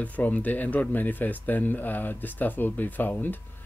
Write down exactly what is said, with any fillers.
from the Android manifest, then uh, the stuff will be found.